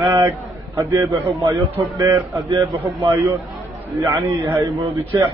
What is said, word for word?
هدي بحكم ما يطلب دير هدي بحكم ما يعني هاي مرضي